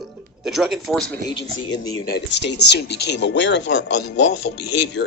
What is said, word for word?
The Drug Enforcement Agency in the United States soon became aware of our unlawful behavior